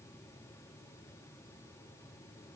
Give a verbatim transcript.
(no speech)